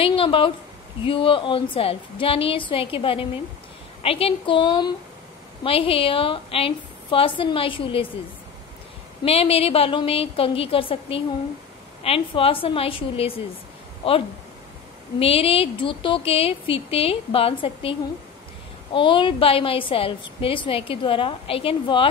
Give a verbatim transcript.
Knowing about your own self. जानिए स्वयं के बारे में. I can comb my hair and fasten my shoelaces. मैं मेरे बालों में कंघी कर सकती हूँ. And fasten my shoelaces. और मेरे जूतों के फीते बांध सकती हूँ. All by myself. मेरे स्वयं के द्वारा. I can wash